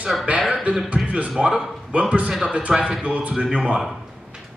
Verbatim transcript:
are better than the previous model, one percent of the traffic goes to the new model.